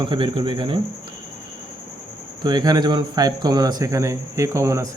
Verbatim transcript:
সংখ্যা বের করবে এখানে। তো এখানে যেমন ফাইভ কমন আছে, এখানে এ কমন আছে,